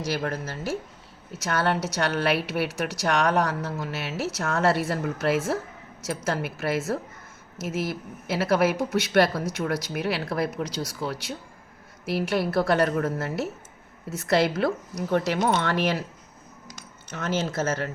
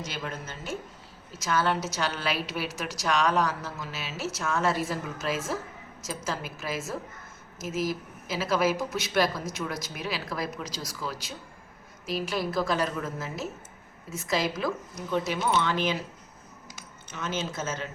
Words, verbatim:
చేయబడి ఉందండి. చాలా అంటే చాలా లైట్ వెయిట్ తోటి చాలా అందంగా ఉన్నాయండి. చాలా రీజనబుల్ ప్రైస్ చెప్తాను మీకు ప్రైజు. ఇది వెనక వైపు పుష్ బ్యాక్ ఉంది, చూడొచ్చు మీరు. వెనక వైపు కూడా చూసుకోవచ్చు. దీంట్లో ఇంకో కలర్ కూడా ఉందండి. ఇది స్కై బ్లూ, ఇంకోటేమో ఆనియన్ ఆనియన్ కలర్ అండి.